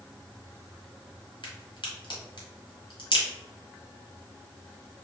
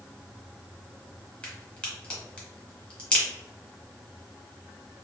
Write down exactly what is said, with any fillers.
(no speech)